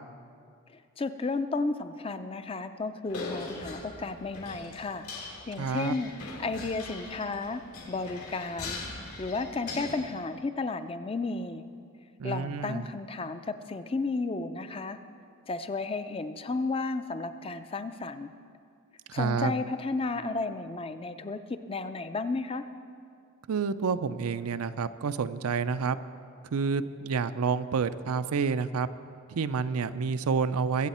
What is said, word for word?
จุดเริ่มต้นสำคัญนะคะก็คือมองหาโอกาสใหม่ๆค่ะอย่างเช่นครับไอเดียสินค้าบริการหรือว่าการแก้ปัญหาที่ตลาดยังไม่มีอืลองตั้งม คำถามกับสิ่งที่มีอยู่นะคะจะช่วยให้เห็นช่องว่างสำหรับการสร้างสรรค์ครัสนใจบพัฒนาอะไรใหม่ๆในธุรกิจแนวไหนบ้างไหมคะ คือตัวผมเองเนี่ยนะครับก็สนใจนะครับคืออยากลองเปิดคาเฟนะครับที่มันเนี่ยมีโซนเอาไว้